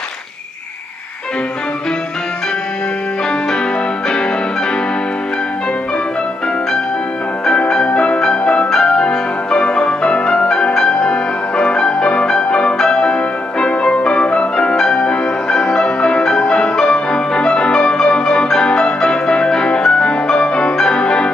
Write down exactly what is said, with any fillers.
(no speech)